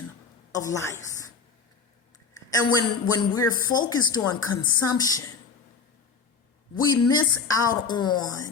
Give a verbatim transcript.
of life. And when, when we're focused on consumption, we miss out on